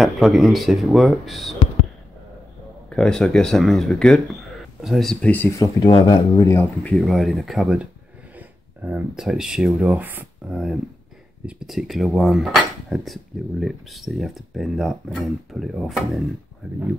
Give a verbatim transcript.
Plug it in, see if it works. Okay, so I guess that means we're good. So this is a P C floppy drive out of a really old computer I had in a cupboard. Um, take the shield off. Um, this particular one had little lips that you have to bend up and then pull it off, and then maybe you